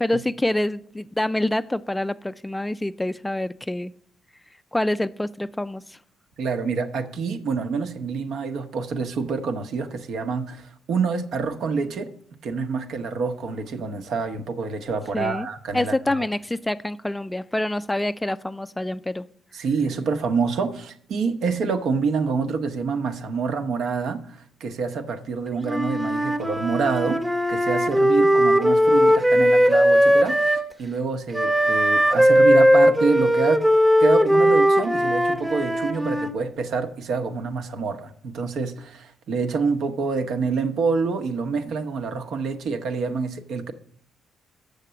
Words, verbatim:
Pero si quieres, di- dame el dato para la próxima visita y saber qué, cuál es el postre famoso. Claro, mira, aquí, bueno, al menos en Lima hay dos postres súper conocidos que se llaman, uno es arroz con leche, que no es más que el arroz con leche condensada y un poco de leche Sí. evaporada, canela. Ese también existe acá en Colombia, pero no sabía que era famoso allá en Perú. Sí, es súper famoso. Y ese lo combinan con otro que se llama mazamorra morada, que se hace a partir de un grano de maíz de color morado, que se hace hervir con algunas frutas, canela, clavo, etcétera. Y luego se eh, hace hervir aparte, lo que ha quedado como una reducción y se le echa un poco de chuño para que pueda espesar y sea como una mazamorra. Entonces le echan un poco de canela en polvo y lo mezclan con el arroz con leche y acá le llaman ese, el